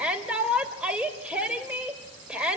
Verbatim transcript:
And now, are you kidding me? ten